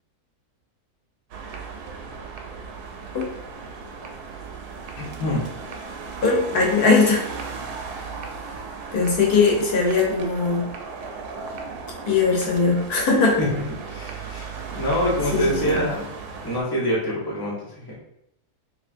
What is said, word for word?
Ahí, ahí está. Pensé que se había como ido el sonido. No, como sí, te decía, no hacía divertido el Pokémon, entonces dije.